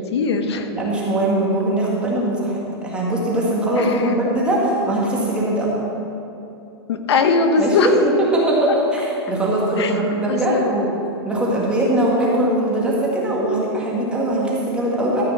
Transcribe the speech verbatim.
كتير. لأ مش مهم، المهم ناخد بالنا من صحتنا، إحنا بُصّي بس نخلّص دور البرد ده وهنخس جامد أوي. م أيوه ماشي؟ بالضبط. نخلّص دور البرد ده بجد وناخد أدويتنا وناكل ونتغذى كده وهنبقى حلوين أوي وهنخس جامد أوي بعد